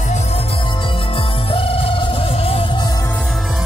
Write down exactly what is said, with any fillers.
(no speech)